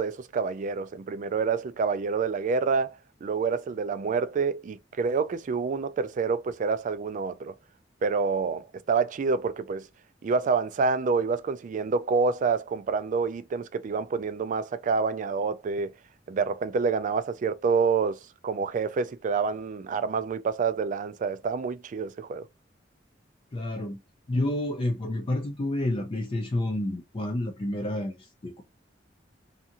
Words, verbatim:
de esos caballeros. En primero eras el caballero de la guerra, luego eras el de la muerte, y creo que si hubo uno tercero, pues eras alguno otro. Pero estaba chido porque pues ibas avanzando, ibas consiguiendo cosas, comprando ítems que te iban poniendo más acá bañadote. De repente le ganabas a ciertos como jefes y te daban armas muy pasadas de lanza. Estaba muy chido ese juego. Claro. Yo, eh, por mi parte, tuve la PlayStation uno, la primera, este,